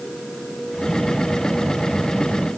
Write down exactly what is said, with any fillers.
(no speech)